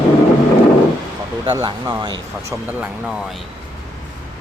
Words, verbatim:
ขอดูด้านหลังหน่อยขอชมด้านหลังหน่อย